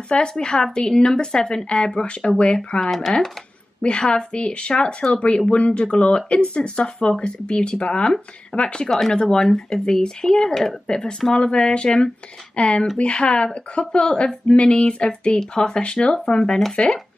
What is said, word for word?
First we have the number seven Airbrush Away Primer. We have the Charlotte Tilbury Wonder Glow Instant Soft Focus Beauty Balm. I've actually got another one of these here, a bit of a smaller version. Um, we have a couple of minis of the Professional from Benefit.